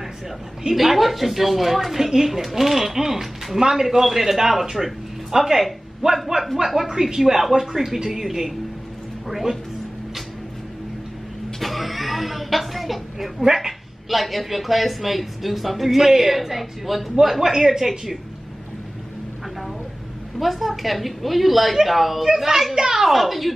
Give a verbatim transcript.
He like what you doing? He eating it. Mm mm. Remind me to go over there to Dollar Tree. Okay. What what what what creeps you out? What's creepy to you, D? Rats. Rat. Like if your classmates do something. Yeah. Irritate you. What what what irritates you? A dog. What's up, Kevin? You, well, you like dogs. You, you like dogs. Something you